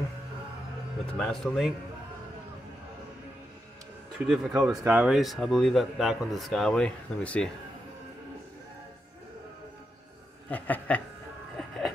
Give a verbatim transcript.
with the Master Link. Two different color Skyways. I believe that back one's a Skyway. Let me see.